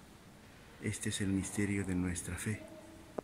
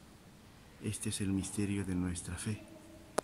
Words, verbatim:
Este es el misterio de nuestra fe.